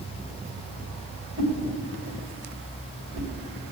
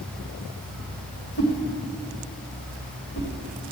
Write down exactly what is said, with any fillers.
(no speech)